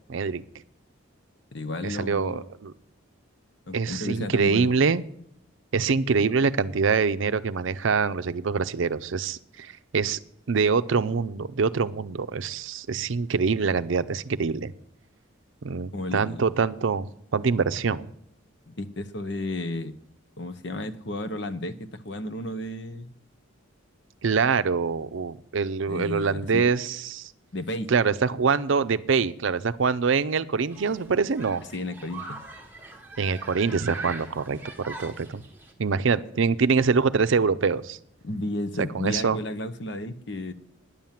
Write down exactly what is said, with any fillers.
Medric. Pero igual Me lo, salió. lo Es encuentro que sea tan bueno. increíble, es increíble la cantidad de dinero que manejan los equipos brasileños. Es, es de otro mundo, de otro mundo. Es, es increíble la cantidad, es increíble. Mm, Como el, Tanto, tanto, tanta inversión. ¿viste eso de, ¿cómo se llama este jugador holandés que está jugando en uno de, Claro, u- el, el de, sí, holandés, de Pay? claro, está jugando de Pay, claro, está jugando en el Corinthians, me parece, no, Sí, en el Corinthians. en el Corinthians está jugando, correcto, correcto, correcto. Imagínate, tienen, tienen ese lujo de traerse europeos. Vi O sea, eso, con vi algo de eso, la cláusula de él que